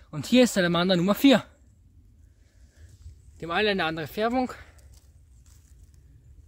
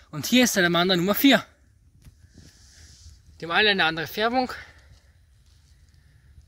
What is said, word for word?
Und hier ist Salamander Nummer vier. Die haben alle eine andere Färbung.